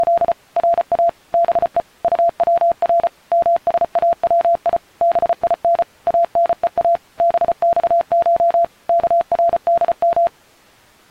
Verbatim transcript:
(no speech)